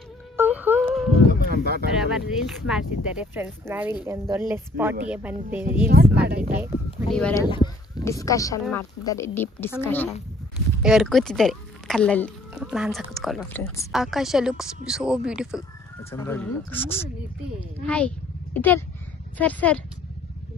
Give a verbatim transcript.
ಅವರ ರೀಲ್ಸ್ ಮಾಡ್ತಿದ್ದಾರೆ ಫ್ರೆಂಡ್ಸ್. ನಾವಿಲ್ಲಿ ಒಂದು ಒಳ್ಳೆ ಸ್ಪಾಟಿಗೆ ಬಂದಿದ್ದೇವೆ ರೀಲ್ಸ್ ಮಾಡಲಿಕ್ಕೆ. ಇವರೆಲ್ಲ ಡಿಸ್ಕಷನ್ ಮಾಡ್ತಿದ್ದಾರೆ, ಡೀಪ್ ಡಿಸ್ಕಷನ್. ಇವರು ಕೂತಿದ್ದಾರೆ ಕಲ್ಲಲ್ಲಿ, ನಾನು ಸಹ ಕೂತ್ಕೊಳ್ಳುವ ಫ್ರೆಂಡ್ಸ್. ಆಕಾಶ ಲುಕ್ಸ್ ಸೋ ಬ್ಯೂಟಿಫುಲ್. ಹಾಯ್ ಇದರ್ ಸರ್ ಸರ್